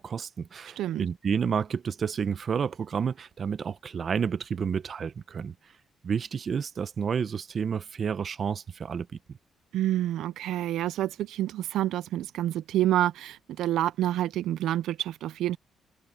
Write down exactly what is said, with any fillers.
Kosten. Stimmt. In Dänemark gibt es deswegen Förderprogramme, damit auch kleine Betriebe mithalten können. Wichtig ist, dass neue Systeme faire Chancen für alle bieten. Hm, okay, ja, es war jetzt wirklich interessant. Du hast mir das ganze Thema mit der la nachhaltigen Landwirtschaft auf jeden